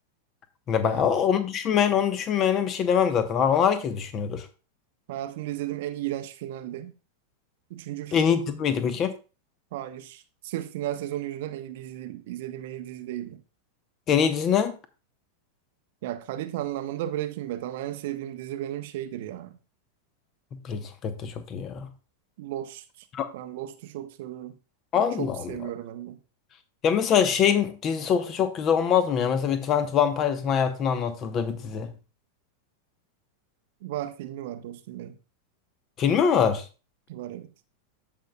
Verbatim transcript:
Ne ben onu düşünmeyen onu düşünmeyene bir şey demem zaten. Onu herkes düşünüyordur. Hayatımda izlediğim en iğrenç finaldi. Üçüncü En final. iyi dizi miydi peki? Hayır. Sırf final sezonu yüzünden en iyi dizi, izlediğim en iyi dizi değildi. En iyi dizi ne? Ya kalite anlamında Breaking Bad ama en sevdiğim dizi benim şeydir ya. Breaking Bad de çok iyi ya. Lost. Ben Lost'u çok seviyorum. Allah Çok Allah. seviyorum hem de. Ya mesela şeyin dizisi olsa çok güzel olmaz mı ya? Mesela bir Twenty Vampires'ın hayatını anlatıldığı bir dizi. Var filmi var dostum benim. Filmi mi var? Var evet.